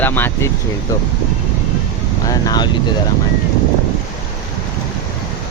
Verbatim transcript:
जरा मातीत खेळतो. मला नाव लिहितो जरा मातीत.